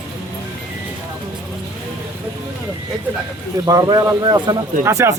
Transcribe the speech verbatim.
বাহার ভাই আলাল ভাই আছে না? আছে আছে।